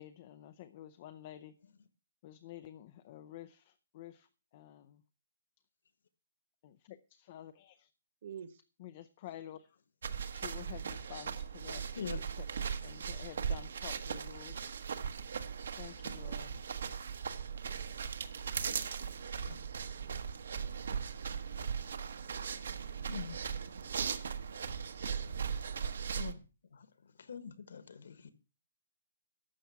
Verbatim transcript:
and I think there was one lady who was needing a roof roof um, fixed. Father, Yes. we just pray, Lord, she will have the funds for that to be Yeah. fixed and to have done properly, Lord. Thank you, Lord. Oh, God.